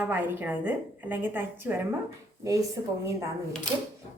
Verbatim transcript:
അളവായിരിക്കണം ഇത്, അല്ലെങ്കിൽ തയ്ച്ച് വരുമ്പോൾ ലേസ് പൊങ്ങിയും താന്ന് ഇരിക്കും.